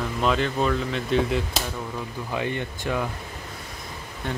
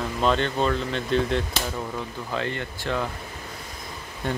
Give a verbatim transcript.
Mario gold में दिल देता रो रो दुहाई। अच्छा